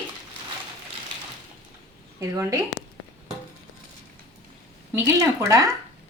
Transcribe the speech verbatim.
ఇదిగోండి మిగిలినవి కూడా